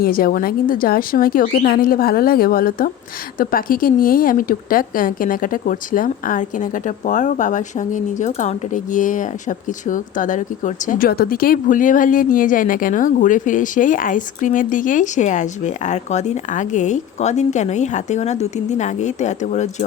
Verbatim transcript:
নিয়ে যাব না, কিন্তু যাওয়ার সময় কি ওকে না নিলে ভালো লাগে বলো তো। তো পাখিকে নিয়েই আমি টুকটাক কেনাকাটা করছিলাম, আর কেনাকাটার পর বাবার সঙ্গে নিজেও কাউন্টারে গিয়ে সব কিছু তদারকি করছে। যত দিকেই ভুলিয়ে ভালিয়ে নিয়ে যায় না কেন, ঘুরে ফিরে সেই আইসক্রিমের দিকেই সে আসবে। আর কদিন আগেই, কদিন কেনই হাতে গোনা দু তিন দিন আগেই তো এত বড়